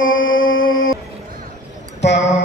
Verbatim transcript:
Pa